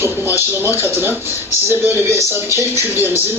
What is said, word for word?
toplumu aşılamak adına size böyle bir Eshab-ı Kehf külliyemizin